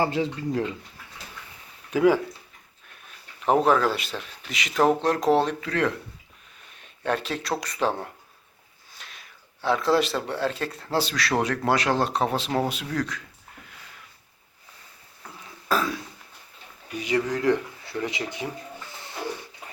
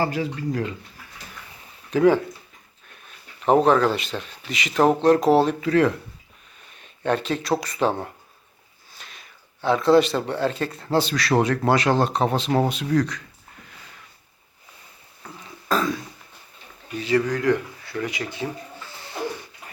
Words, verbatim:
yapacağız bilmiyorum. Değil mi? Tavuk arkadaşlar. Dişi tavukları kovalayıp duruyor. Erkek çok usta ama. Arkadaşlar bu erkek nasıl bir şey olacak? Maşallah kafası mavası büyük. İyice büyüdü. Şöyle çekeyim.